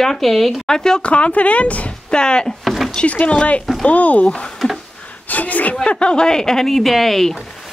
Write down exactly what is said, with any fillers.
duck egg. I feel confident that she's gonna lay, ooh, she's gonna lay any day.